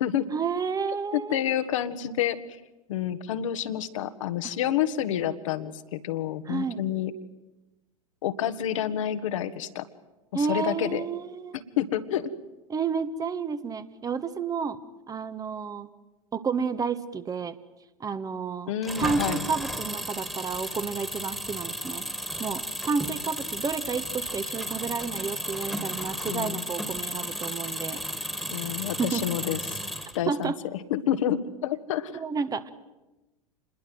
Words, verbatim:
へってえ。いう感じで、うん、感動しました。あの、塩むすびだったんですけど、ほんはい。とにおかずいらないぐらいでした。も、へそれだけで。え。え、めっちゃいいですね。いや、私も、あの、お米大好きで、あの、うん、炭水化物はい。の中だったらお米が一番好きなんですね。もう炭水化物どれかいっこしか一緒に食べられないよって言われたら、間違いなくお米選ぶと思うんで。うん、私もです。大賛成。もうなんか